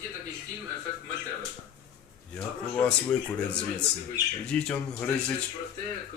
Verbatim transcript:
Є такий фільм «Ефект метелика». Як у вас викурять звідси? Ідіть, он гризить